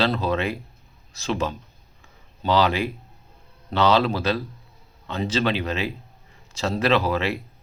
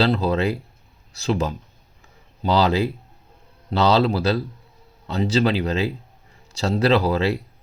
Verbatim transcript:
புதன்ஹோரை சுபம். மாலை நாலு முதல் அஞ்சு மணி வரை சந்திரஹோரை